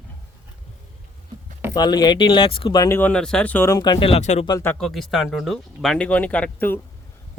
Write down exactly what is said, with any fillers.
వాళ్ళు ఎయిటీన్ ల్యాక్స్కు బండి కొన్నారు సార్. షోరూమ్ కంటే లక్ష రూపాయలు తక్కువకి ఇస్తా అంటుండు. బండి కొని కరెక్ట్